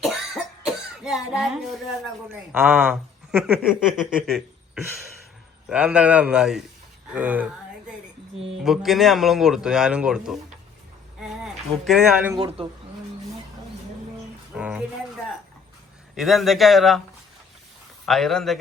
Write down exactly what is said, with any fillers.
ആ എന്താ നന്നായി. ബുക്കിന് നമ്മളും കൊടുത്തു, ഞാനും കൊടുത്തു. ബുക്കിന് ഞാനും കൊടുത്തു. ഇതെന്തൊക്കെ ഐറ ഐറ എന്തൊക്കെ